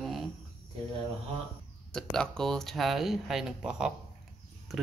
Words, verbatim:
từ đó tức đó cô trái hay đừng bỏ học